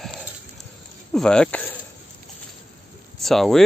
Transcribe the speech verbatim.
wek cały